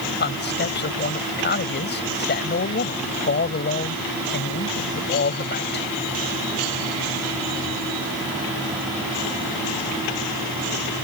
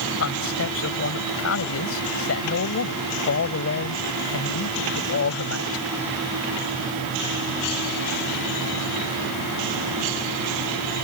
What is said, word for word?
On the steps of one of the cottages sat an old woman, all alone and weeping with all her might.